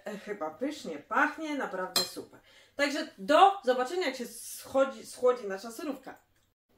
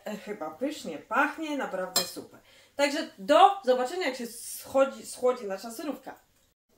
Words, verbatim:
chyba pysznie pachnie, naprawdę super. Także do zobaczenia, jak się schodzi, schłodzi nasza surówka.